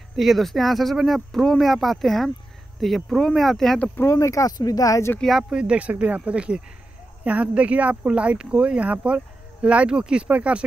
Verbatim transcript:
देखिए दोस्तों यहाँ सबसे पहले प्रो में आप आते हैं। देखिए प्रो में आते हैं तो प्रो में क्या सुविधा है जो कि आप देख सकते हैं। यहाँ पर देखिए यहाँ देखिए आपको लाइट को यहाँ पर लाइट को किस प्रकार से